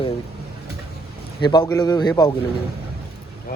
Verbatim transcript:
हे पाव किलो घेऊ, हे पाव किलो घेऊ.